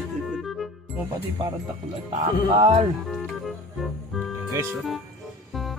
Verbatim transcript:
Mo pati parang takal. Takal. Guys,